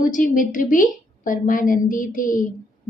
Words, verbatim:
मित्र भी परमानंदी थे।